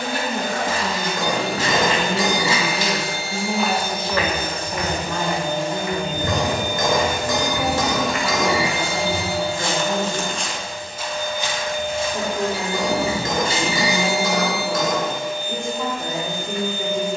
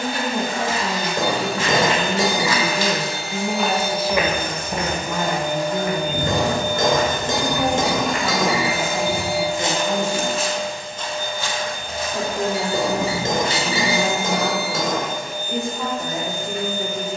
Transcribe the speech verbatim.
Sì, probabilmente sì. Finora succede, ma poi ormai alla fine diciamo che insomma è come andare in auto e scoppia e si rischia di